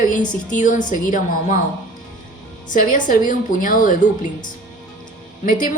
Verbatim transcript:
había insistido en seguir a Mao Mao. Se había servido un puñado de dumplings. Me temo